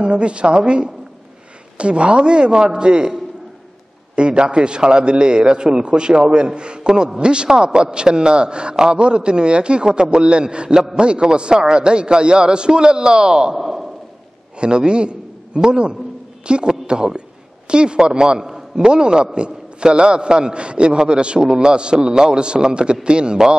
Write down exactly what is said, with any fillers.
নবীর সাহাবী কিভাবে এবার যে এই ডাকে সাড়া দিলে রাসূল খুশি হবেন কোনো দিশা পাচ্ছেন না। আবার তিনি একই কথা বললেন, লাব্বাইকা ওয়া সা'দাইকা ইয়া রাসূলুল্লাহ, হে নবী বলুন কি করতে হবে, কি ফরমান বলুন আপনি। সালাসান, এভাবে রাসূলুল্লাহ সাল্লাল্লাহু আলাইহি ওয়াসাল্লাম তাকে তিনবার